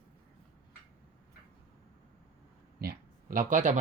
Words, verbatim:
เนี่ยเราก็จะมา